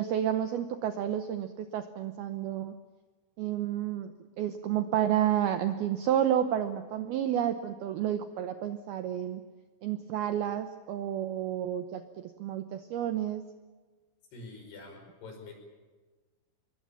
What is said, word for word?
No sé, digamos, en tu casa de los sueños que estás pensando, em, ¿es como para alguien solo, para una familia? De pronto lo dijo para pensar en, en salas o ya quieres como habitaciones. Sí, ya, pues mira.